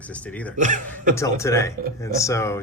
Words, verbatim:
existed either until today. And so